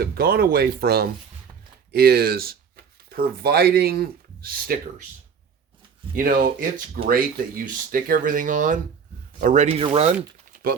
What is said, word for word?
have gone away from is providing stickers. You know, it's great that you stick everything on, are ready to run, but